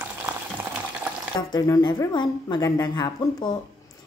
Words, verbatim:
Good afternoon everyone, magandang hapon po.